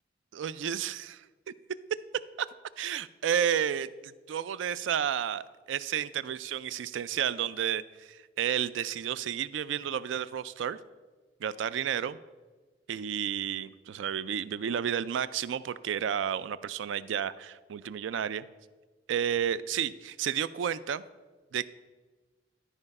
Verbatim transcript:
Oye, eh, luego de esa, esa intervención existencial donde él decidió seguir viviendo la vida de rockstar, gastar dinero y o sea, vivir, vivir la vida al máximo porque era una persona ya multimillonaria. Eh, sí, se dio cuenta de